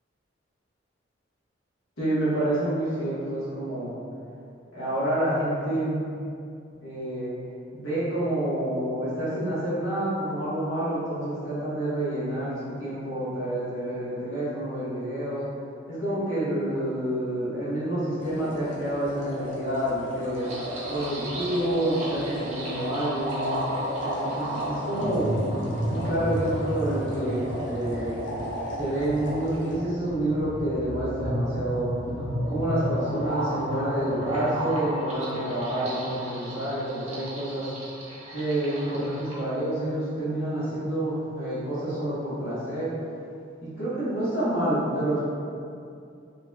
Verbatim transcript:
Sí, me parece muy cierto. Es como ahora la gente eh, ve como estar sin hacer nada como algo malo, entonces tratan de rellenar su tiempo a través de ver el teléfono, ver videos. Es como que el, el mismo sistema te ha creado esa necesidad de ser adictivo, que te hace sentir mal. Es, es como un claro ejemplo en el que eh, se ven, no sé si ese es un libro que demuestra demasiado cómo las personas en lugar de educarse, en lugar de trabajar en cosas necesarias o hacer cosas eh, importantes para ellos, ellos terminan haciendo eh, cosas solo por placer. Y creo que no está mal, pero